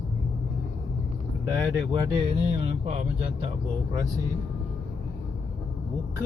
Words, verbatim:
Kedai adik-beradik ni nampak macam tak beroperasi. Buka